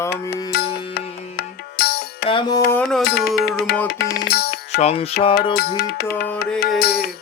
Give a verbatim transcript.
আমি এমন দুর্মতি সংসার ভিতরে